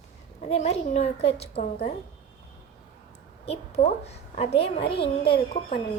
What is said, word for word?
அதே மாதிரி இன்னொருக்கு வச்சுக்கோங்க. இப்போது அதே மாதிரி இந்த இதுக்கும் பண்ணணும்.